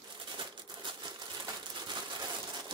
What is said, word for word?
(no speech)